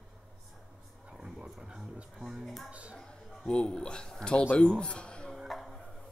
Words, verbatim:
Can't remember what I've got at this point. Whoa, tall move.